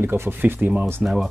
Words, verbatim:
go for fifty miles an hour.